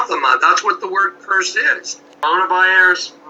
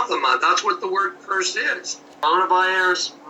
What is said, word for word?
anathema. That's what the word curse is. Coronavirus